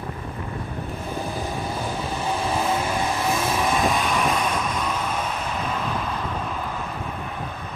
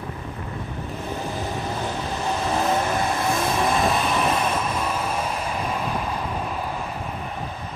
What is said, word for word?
(no speech)